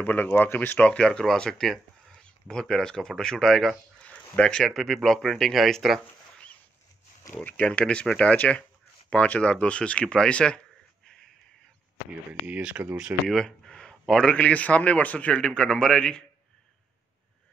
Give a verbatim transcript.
लगवा के भी स्टॉक तैयार करवा सकते हैं। बहुत प्यारा इसका फोटोशूट आएगा। बैक साइड पे भी ब्लॉक प्रिंटिंग है इस तरह, और कैन कैन इसमें अटैच है। पाँच हज़ार दो सौ इसकी प्राइस है। ये ये इसका दूर से व्यू है। ऑर्डर के लिए सामने व्हाट्सएप सेल टीम का नंबर है जी।